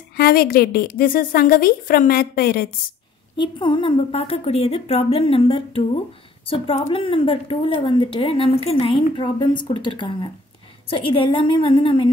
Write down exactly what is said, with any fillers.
Have a great day. This is Sangavi from Math Pirates. இப்போ நம்ம பார்க்கக்கூடியது problem number two. So problem number two ல வந்துட்டு நமக்கு nine problems கொடுத்திருக்காங்க. So இது எல்லாமே வந்து நம்ம